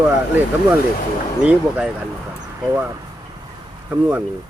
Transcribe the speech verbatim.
ว่าเลขคำนวณเลขสูตรนี้บ่ไกลกันครับเพราะว่าคำนวณนี่